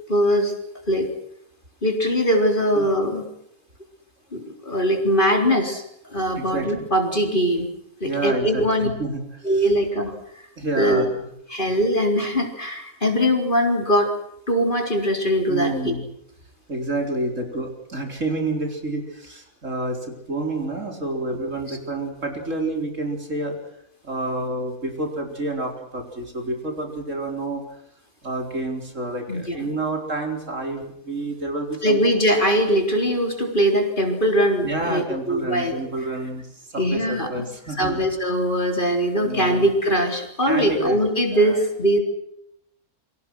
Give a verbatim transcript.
was like literally there was a, a like madness uh, about the Exactly. P U B G game. Like Yeah, everyone exactly. play like a the Yeah. hell, and everyone got too much interested into that game. Mm. Exactly. The go- gaming industry uh, is booming now. So everyone, like, when- particularly we can say uh, uh, before P U B G and after P U B G. So before P U B G, there were no uh, games. Uh, like uh, Yeah. in our times, I we there will be Like some. we, ja- I literally used to play that Temple Run Yeah, in Temple Run, mobile. Temple Run, Subway Yeah, Surfers. Subway Surfers and you know Yeah, Candy Crush. All like Candy Crush. only Yeah. this these